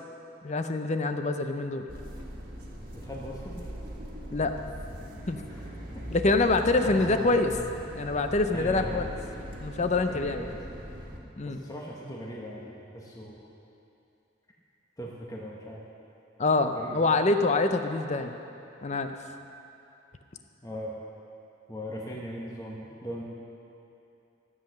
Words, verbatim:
الناس اللي ثاني عنده بازل اليومين دول. لا لكن انا بعترف ان ده كويس، انا بعترف ان ده لاعب كويس، مش هقدر انكر يعني. امم بصراحه شخصيته غريبه يعني، بحسه طفل كده مش عارف. اه هو عائلته وعائلتها تضيف ده يعني، انا عارف. اه ورافينيا ينزل دون